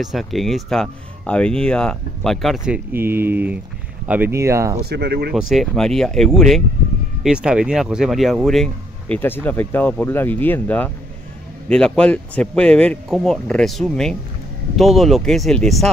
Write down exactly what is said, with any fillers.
que en esta avenida Balcarce y avenida José María, José María Eguren, esta avenida José María Eguren está siendo afectado por una vivienda de la cual se puede ver cómo resume todo lo que es el desastre.